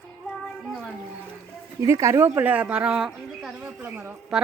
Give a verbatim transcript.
இது கருவேப்பிலை மரம். இது கருவேப்பிலை மரம்.